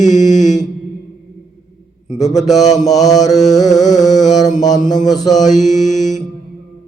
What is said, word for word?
ਦੁਬਦਾ ਮਾਰ ਅਰ ਮਨ ਵਸਾਈ।